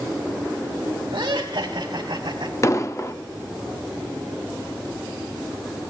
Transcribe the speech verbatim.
(no speech)